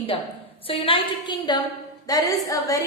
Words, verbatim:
Kingdom. So United Kingdom, there is a very